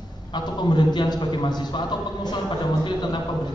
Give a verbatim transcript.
atau pemberhentian sebagai mahasiswa atau pengusulan pada menteri tentang pemberhentian